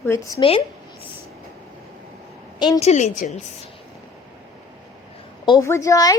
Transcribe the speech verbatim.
which means intelligence. Overjoyed